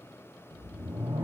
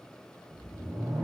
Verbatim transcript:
(no speech)